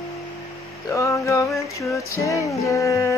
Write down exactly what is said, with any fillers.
Though I'm going through changes.